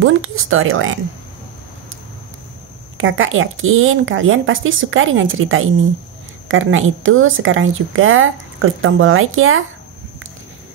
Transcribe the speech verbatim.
Bunki Storyland. Kakak yakin kalian pasti suka dengan cerita ini. Karena itu sekarang juga klik tombol like ya.